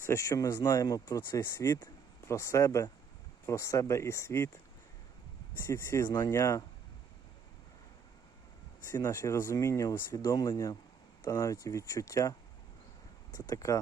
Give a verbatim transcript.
Все, що ми знаємо про цей світ, про себе, про себе і світ, всі-всі знання, всі наші розуміння, усвідомлення та навіть відчуття, це така